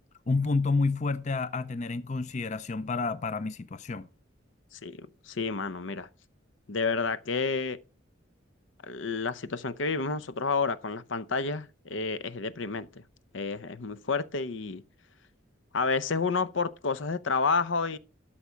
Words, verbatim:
un punto muy fuerte a, a tener en consideración para, para mi situación. Sí, sí, mano, mira, de verdad que la situación que vivimos nosotros ahora con las pantallas eh, es deprimente, es es muy fuerte y a veces uno por cosas de trabajo y